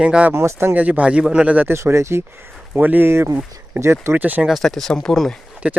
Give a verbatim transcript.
शेंगा मस्तंग्याची भाजी बनवली जाते सोल्याची. ओली जे तुरीच्या शेंगा असतात ते संपूर्ण त्याच्या